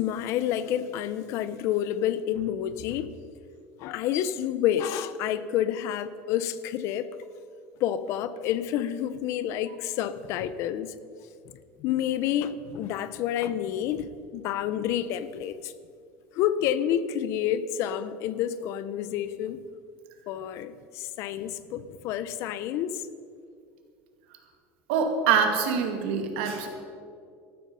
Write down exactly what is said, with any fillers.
Smile like an uncontrollable emoji. I just wish I could have a script pop up in front of me like subtitles. Maybe that's what I need, boundary templates. Who can we create some in this conversation for science for science? Oh, absolutely. Absolutely.